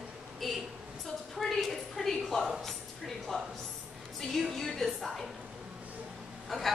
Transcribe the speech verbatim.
eight. So it's pretty, it's pretty close. It's pretty close. So you, you decide. Okay.